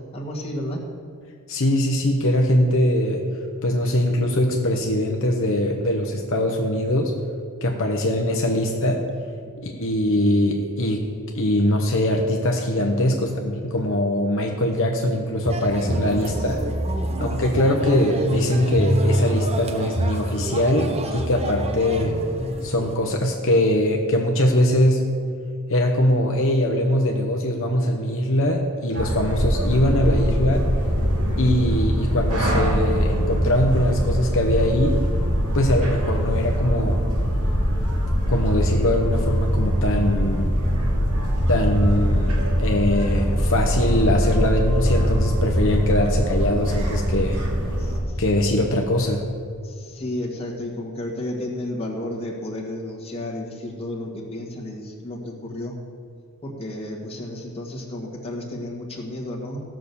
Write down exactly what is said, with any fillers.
algo así, ¿verdad? Sí, sí, sí, que era gente, pues no sé, incluso expresidentes de, de los Estados Unidos que aparecían en esa lista y, y, y no sé, artistas gigantescos también, como Michael Jackson incluso aparece en la lista, aunque claro que dicen que esa lista no es ni oficial y que aparte son cosas que, que muchas veces era como, hey, hablemos de negocios, vamos a mi isla y los famosos iban a la isla y, y cuando se encontraban con las cosas que había ahí, pues a lo mejor no era como, como decirlo de alguna forma, como tan, tan eh, fácil hacer la denuncia, entonces preferían quedarse callados antes que, que decir otra cosa. Sí, exacto, y como que ahorita ya tienen el valor de poder denunciar y decir todo lo que piensan y decir lo que ocurrió, porque pues en ese entonces como que tal vez tenían mucho miedo, ¿no?